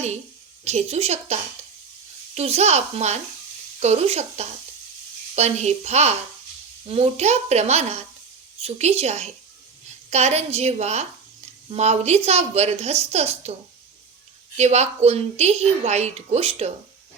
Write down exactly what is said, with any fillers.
खेचू शकतात, तुझा अपमान करू शकतात, पण हे फार मोठ्या प्रमाणात चुकीचे आहे. कारण जेव्हा माऊलीचा वरदहस्त असतो तेव्हा कोणतीही वाईट गोष्ट